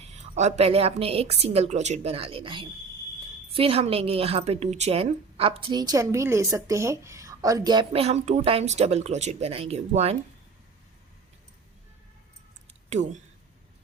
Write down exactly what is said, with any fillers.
और पहले आपने एक सिंगल क्रोचेट बना लेना है। फिर हम लेंगे यहाँ पे टू चेन, आप थ्री चेन भी ले सकते हैं और गैप में हम टू टाइम्स डबल क्रोचेट बनाएंगे, वन टू